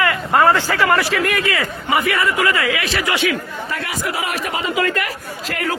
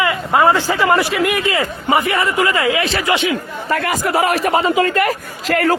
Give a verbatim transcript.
বাংলাদেশ থেকে মানুষকে নিয়ে গিয়ে মাফিয়ার হাতে তুলে দেয়, এই সে জসিম, তাকে আজকে ধরা হয়েছে বাদামতলীতে। সেই লোক